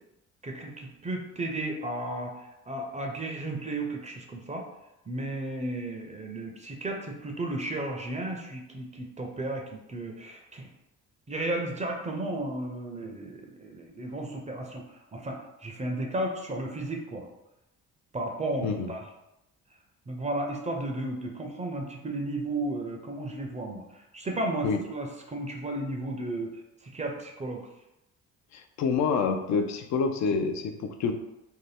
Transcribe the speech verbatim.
quelqu'un qui peut t'aider à, à- à guérir une plaie ou quelque chose comme ça. Mais euh, le psychiatre, c'est plutôt le chirurgien, celui qui, qui t'opère, qui te, qui, qui réalise directement euh, les, les- les grosses opérations. Enfin, j'ai fait un décalque sur le physique, quoi, par rapport au Mhm. mental. Donc voilà, histoire de, de- de comprendre un petit peu les niveaux, euh, comment je les vois, moi. Je sais pas, moi, Oui. toi, c'est comment tu vois les niveaux de psychiatre, psychologue. Pour moi, euh, psychologue, c'est, c'est pour tout.